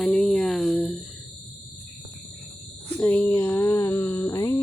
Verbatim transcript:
Ano yan? Ayan. Ayan.